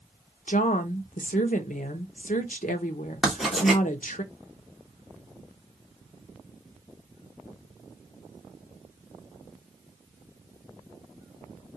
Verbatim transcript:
John, the servant man, searched everywhere. Not a tra-